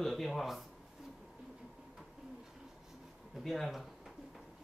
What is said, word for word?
会有变化吗？有变暗吗？